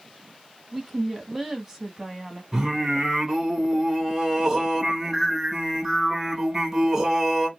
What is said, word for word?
We can yet live, said Diana.